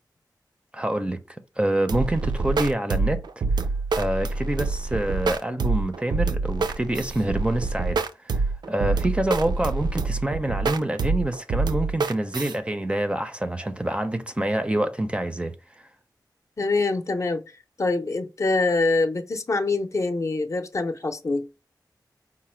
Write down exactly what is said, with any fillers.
هقول لك آه، ممكن تدخلي على النت. آه، اكتبي بس آه، ألبوم تامر واكتبي اسم هرمون السعادة. آه، في كذا موقع ممكن تسمعي من عليهم الأغاني، بس كمان ممكن تنزلي الأغاني، ده يبقى أحسن عشان تبقى عندك تسمعيها أي وقت أنت عايزاه. تمام تمام. طيب انت بتسمع مين تاني غير تامر حسني؟